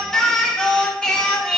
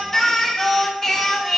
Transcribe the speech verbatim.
I don't care